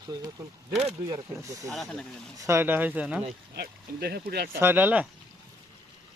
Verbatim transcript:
ছয়টা হয়েছে না, ছয়টা